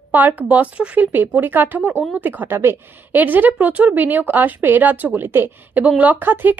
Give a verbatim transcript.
Park বস্ত্রশিল্পে পরিকাঠামোর উন্নতি ঘটাবে। এর জেরে প্রচুর বিনিয়োগ আসবে রাজ্যগুলিতে এবং লক্ষাধিক